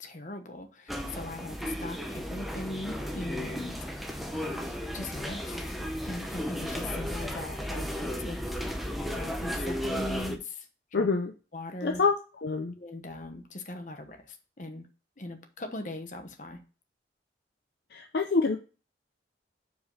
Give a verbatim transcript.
terrible. So I had to stop everything and just mm-hmm. water. That's awesome. And um, just got a lot of rest. And in a couple of days, I was fine. I think